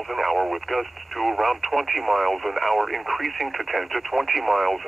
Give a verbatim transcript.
an hour with gusts to around twenty miles an hour, increasing to ten to twenty miles